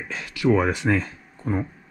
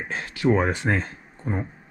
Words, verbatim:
今日はですね、この